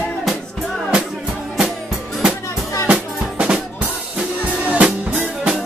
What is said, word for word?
(no speech)